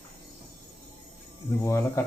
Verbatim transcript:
ഇതുപോലെ